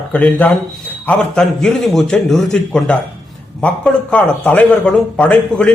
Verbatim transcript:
நாட்களில்தான் அவர் தன் இறுதி மூச்சை நிறுத்திக் கொண்டார். மக்களுக்கான தலைவர்களும் படைப்புகளில்